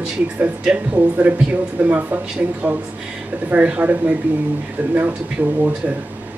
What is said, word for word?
cheeks as dimples that appeal to the malfunctioning cogs at the very heart of my being that melt to pure water